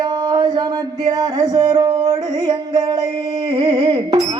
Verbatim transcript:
ஜனத்தில் அரசரோடு எங்களை